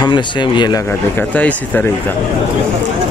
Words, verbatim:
हमने सेम ये लगा देखा था, इसी तरह का।